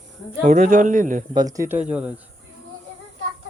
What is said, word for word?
ওটা জল নিলে বালতিটা জল আছে